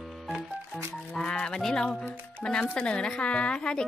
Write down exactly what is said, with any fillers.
เอาล่ะวันนี้เรามานำเสนอนะคะถ้าเ